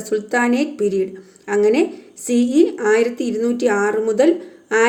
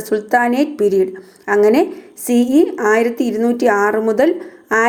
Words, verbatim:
Sultanate period. അങ്ങനെ C E ആയിരത്തി ഇരുന്നൂറ്റി ആറ് മുതൽ